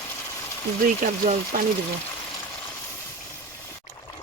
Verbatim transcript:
দুই কাপ জল পানি দেব।